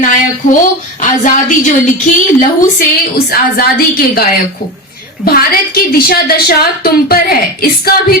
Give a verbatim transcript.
नायक हो, आजादी जो लिखी लहू से उस आजादी के गायक हो। भारत की दिशा दशा तुम पर है, इसका भी